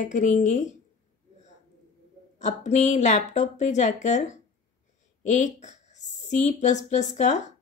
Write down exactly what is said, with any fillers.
क्या करेंगे, अपने लैपटॉप पे जाकर एक सी प्लस प्लस का